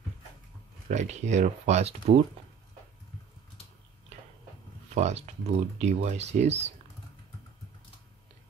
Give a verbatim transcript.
right here fast boot, fast boot devices,